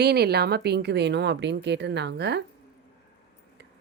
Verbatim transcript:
Green இல்லாமல் pink வேணும் அப்படின்னு கேட்டிருந்தாங்க.